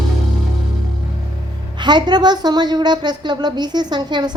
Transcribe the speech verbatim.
Hyderabad Somajiguda press క్లబ్లో BC సంక్షేమ